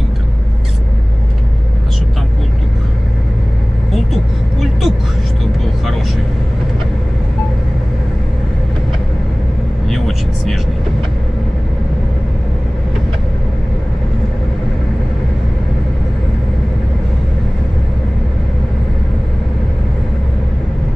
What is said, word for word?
А чтоб там култук. Култук, культук, чтобы был хороший. Не очень снежный.